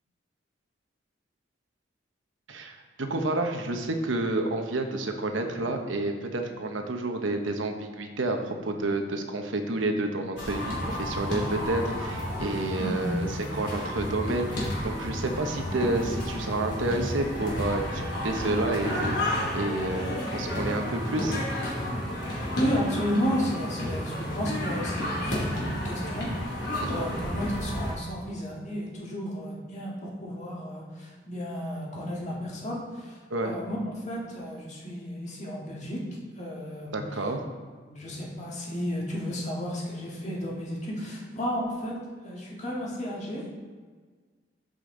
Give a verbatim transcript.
Du coup, Farah, je sais que on vient de se connaître là et peut-être qu'on a toujours des, des ambiguïtés à propos de, de ce qu'on fait tous les deux dans notre vie professionnelle peut-être et euh, c'est quoi notre domaine. Donc je sais pas si, t'es- si tu seras intéressé pour euh, discuter cela et, et euh, qu'on se connaît un peu plus. Oui, absolument. C'est, c'est- je pense que c'est c'est une question de connaître son, son vis-à-vis est toujours euh, bien pour pouvoir euh, bien connaître la personne. Ouais, Euh, moi, en fait, euh, je suis ici en Belgique. Euh, d'accord. je ne sais pas si euh, tu veux savoir ce que j'ai fait dans mes études. Moi, en fait, euh, je suis quand même assez âgé.